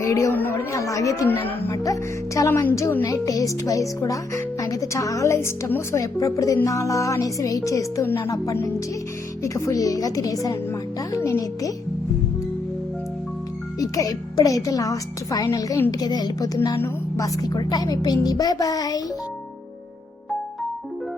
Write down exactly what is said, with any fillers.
వేడిగా ఉన్నవాడిని అలాగే తిన్నాను అనమాట. చాలా మంచిగా ఉన్నాయి టేస్ట్ వైజ్ కూడా, నాకైతే చాలా ఇష్టము. సో ఎప్పుడెప్పుడు తినాలా అనేసి వెయిట్ చేస్తూ ఉన్నాను అప్పటి నుంచి. ఇక ఫుల్గా తినేసాను అనమాట నేనైతే. ఇక ఎప్పుడైతే లాస్ట్ ఫైనల్గా ఇంటికైతే వెళ్ళిపోతున్నాను, బస్కి కూడా టైం అయిపోయింది. Bye bye.